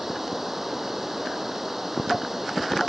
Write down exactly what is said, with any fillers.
(no speech)